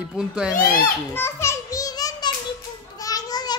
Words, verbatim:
Mi punto M X. No se olviden de mi cumpleaños de